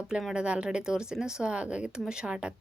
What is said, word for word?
Apply ಮಾಡೋದು already ತೋರಿಸಿನಿ. So ಹಾಗಾಗಿ ತುಂಬ ಶಾರ್ಟ್ ಆಗ್ತದೆ.